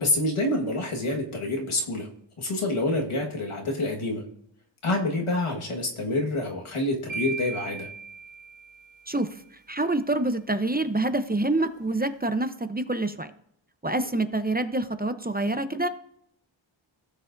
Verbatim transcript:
بس مش دايما بلاحظ يعني التغيير بسهولة، خصوصا لو أنا رجعت للعادات القديمة. أعمل إيه بقى علشان أستمر أو أخلي التغيير ده يبقى عادة؟ شوف، حاول تربط التغيير بهدف يهمك وذكر نفسك بيه كل شوية، وقسم التغييرات دي لخطوات صغيرة كده.